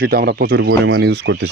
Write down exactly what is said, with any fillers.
সেটা আমরা প্রচুর পরিমাণে ইউজ করতেছি।